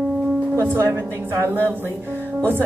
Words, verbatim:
Whatsoever things are lovely, whatsoever